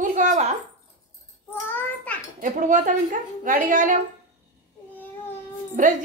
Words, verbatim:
స్కూల్కి పోవా? ఎప్పుడు పోతావు? ఇంకా రెడీ కాలేవు? బ్రష్